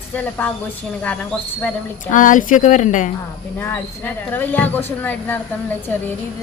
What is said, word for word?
ചിലപ്പോ ആഘോഷിക്കണം, കാരണം കുറച്ച് പേരെ വിളിക്കാം. ആൽഫിയൊക്കെ വരണ്ടേ? പിന്നെ ആൽഫിന് അത്ര വലിയ ആഘോഷമൊന്നും ആയിട്ട് നടത്തണില്ല, ചെറിയ രീതിയിൽ